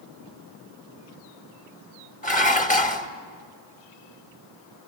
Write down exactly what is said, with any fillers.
(no speech)